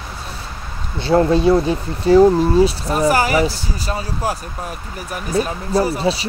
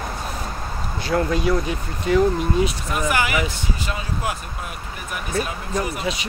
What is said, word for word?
J'ai envoyé aux députés, aux ministres, à la presse. Ça ne change pas, c'est pas toutes les années, c'est la même chose. Non, bien sûr.